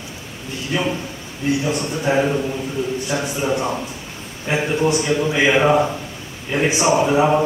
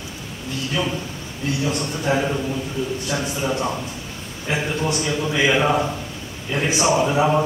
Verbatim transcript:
Videon, videon som fortäller om hur du känns för det fram. Etterpå ska jag donera Erik Sader.